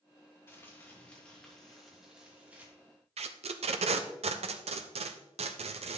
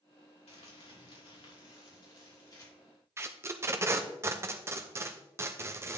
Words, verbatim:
(no speech)